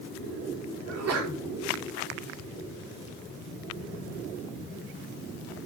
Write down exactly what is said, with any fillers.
(no speech)